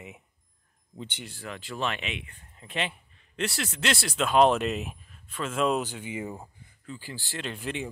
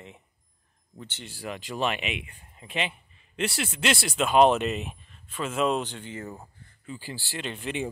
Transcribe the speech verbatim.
which is uh, July eighth. Okay, this is this is the holiday for those of you who consider video